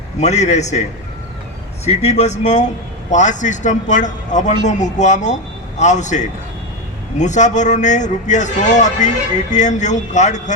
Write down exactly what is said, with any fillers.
મળી રહેશે. સિટી બસમાં પાસ સિસ્ટમ પણ અમલમાં મૂકવામાં આવશે. મુસાફરોને રૂપિયા સો આપી એટીએમ જેવું કાર્ડ